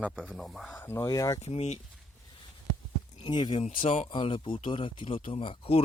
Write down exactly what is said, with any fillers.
Na pewno ma. No jak mi... Nie wiem co, ale półtora kilo to ma. Kur...